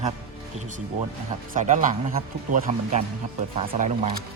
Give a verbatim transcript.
ครับ เจ็ดจุดสี่ โวลต์นะครับใส่ด้านหลังนะครับทุกตัวทำเหมือนกันนะครับเปิดฝาสไลด์ลงมา